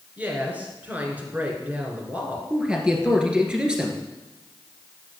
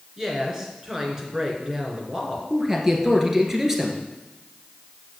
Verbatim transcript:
Yes, trying to break down the wall. Who had the authority to introduce them?